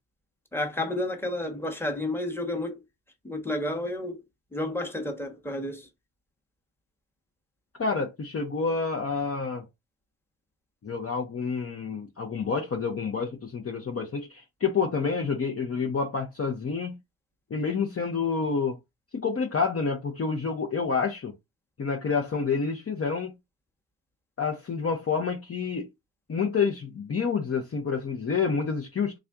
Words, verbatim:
Acaba dando aquela brochadinha, mas o jogo é muito, muito legal. Eu jogo bastante até por causa disso. Cara, tu chegou a, a jogar algum, algum bot, fazer algum bot que tu se interessou bastante? Porque, pô, também eu joguei, eu joguei boa parte sozinho, e mesmo sendo assim, complicado, né? Porque o jogo, eu acho que na criação dele eles fizeram assim de uma forma que muitas builds, assim por assim dizer, muitas skills